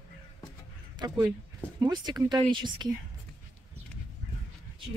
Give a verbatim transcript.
Такой мостик металлический.